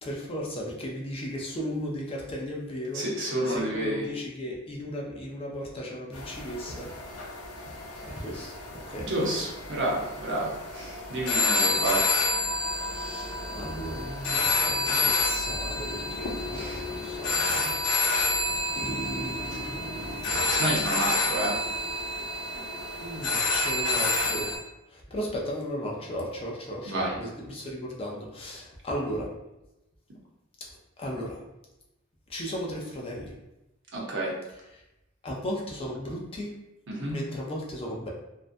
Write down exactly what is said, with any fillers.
Per forza, perché mi dici che solo uno dei cartelli è vero. Sì, solo uno dei veri. Mi dici che in una, in una porta c'è una principessa. Giusto. Okay. Giusto, bravo, bravo. Dimmi una vai. Se no c'è un altro, eh. C'è un altro. Però aspetta, no, no, no, ce l'ho, ce l'ho, ce l'ho. Mi, mi sto ricordando. Allora. Allora, ci sono tre fratelli. Ok. A volte sono brutti, mm-hmm. mentre a volte sono belli.